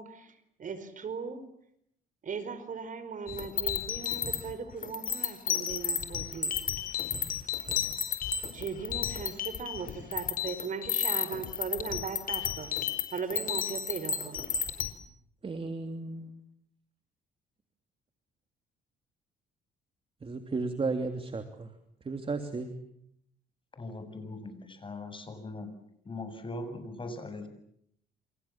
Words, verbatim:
اس تو ایزن خود همین محمد مهدی من به ساید کدوماتون رفتم به این بازی. جدی متاسفم واسه سطح پیت. من که شهروند ساله بودم بدبختا. حالا بریم مافیا پیدا کنم. بذار پیروز برگرده شب کن. پیروز هستی؟ آقا دروغ میگه، شهروند ساله من مافیا میخواست علیه